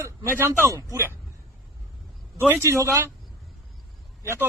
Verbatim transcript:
मैं जानता हूं पूरा दो ही चीज होगा, या तो